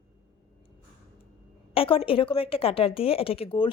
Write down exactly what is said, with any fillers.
এখন এরকম একটা কাটার দিয়ে এটাকে গোল